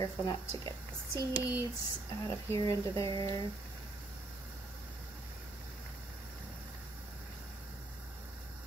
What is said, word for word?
Careful not to get the seeds out of here into there.